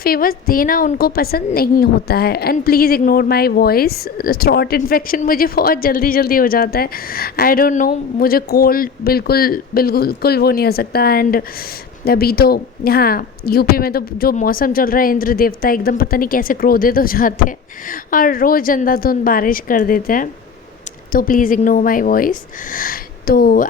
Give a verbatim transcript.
Favours देना उनको पसंद नहीं होता है। And please ignore my voice, throat infection मुझे बहुत जल्दी जल्दी हो जाता है। आई डोंट नो, मुझे कोल्ड बिल्कुल बिल्कुल वो नहीं हो सकता। एंड अभी तो यहाँ यूपी में तो जो मौसम चल रहा है, इंद्र देवता एकदम पता नहीं कैसे क्रोधित हो जाते हैं और रोज़ अंधाधुंध बारिश कर देते हैं। तो प्लीज़ इग्नोर माई वॉइस। तो